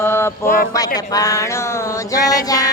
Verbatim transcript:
પોપટ પણ જજા